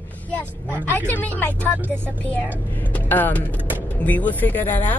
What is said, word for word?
Yes, but I can make my tub disappear. Um, we will figure that out.